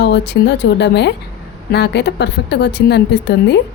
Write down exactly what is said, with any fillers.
వచ్చిందో చూడడమే. నాకైతే పర్ఫెక్ట్గా వచ్చింది అనిపిస్తుంది.